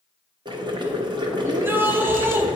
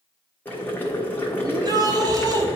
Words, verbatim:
No!